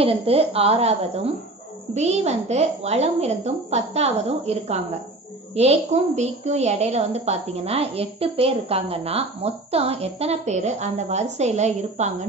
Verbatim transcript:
இருந்து ஆறாவதும் பி வந்து வலம் இருந்தும் பத்தாவதும் இருக்காங்க. ஏக்கும் பிக்கும் இடையில வந்து பாத்தீங்கன்னா எட்டு பேர் இருக்காங்கன்னா மொத்தம் எத்தனை பேர் அந்த வரிசையில இருப்பாங்கன்னு